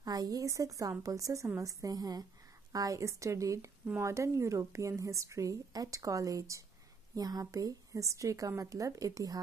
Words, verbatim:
आइए इस एग्जाम्पल से समझते हैं। I studied modern European history at college. यहाँ पे हिस्ट्री का मतलब इतिहास